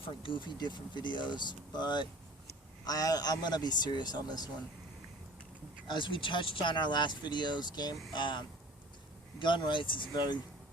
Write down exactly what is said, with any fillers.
different goofy, different videos, but I, I'm gonna be serious on this one. As we touched on our last video's game, um, gun rights is very